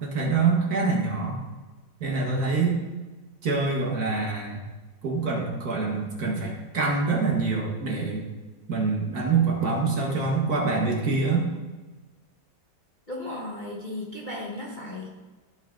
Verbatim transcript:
tôi thấy nó khá là nhỏ, nên là tôi thấy chơi gọi là cũng cần gọi là cần phải căn rất là nhiều để mình đánh một quả bóng sao cho nó qua bàn bên kia. Đúng rồi, thì cái bàn nó phải